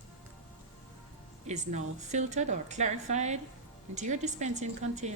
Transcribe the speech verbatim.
is now filtered or clarified into your dispensing container.